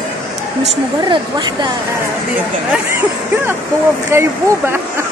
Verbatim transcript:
مش مجرد واحده هو في غيبوبه.